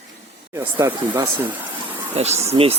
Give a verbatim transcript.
I ostatni basen też z miejsca